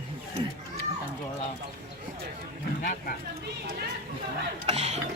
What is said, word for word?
Tanggol lang. Naka.